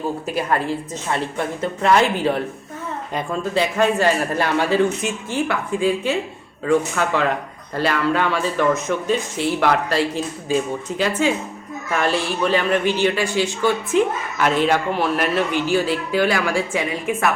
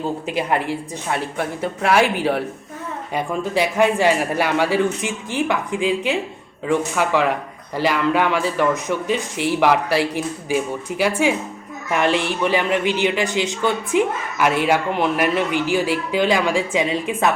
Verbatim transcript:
গোক থেকে হারিয়ে যাচ্ছে শালিক পাখি তো প্রায় বিরল, এখন তো দেখাই যায় না। তাহলে আমাদের উচিত কি পাখিদেরকে রক্ষা করা। তাহলে আমরা আমাদের দর্শকদের সেই বার্তাই কিন্তু দেব, ঠিক আছে? তাহলে এই বলে আমরা ভিডিওটা শেষ করছি। আর এরকম অন্যান্য ভিডিও দেখতে হলে আমাদের চ্যানেলকে